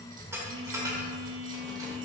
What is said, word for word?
(no speech)